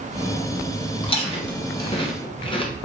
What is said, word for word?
(no speech)